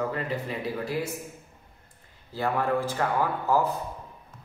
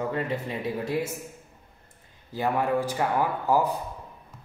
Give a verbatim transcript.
okay definitive ठीक है, ये हमारा हो चुका ऑन ऑफ